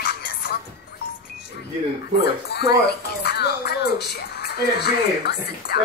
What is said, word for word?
Getting pushed. Court. And then.